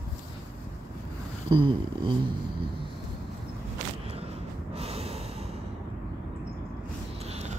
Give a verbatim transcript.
Mm-mm.